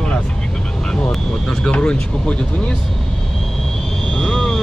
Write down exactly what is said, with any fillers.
У нас. Вот, вот наш гаврончик уходит вниз.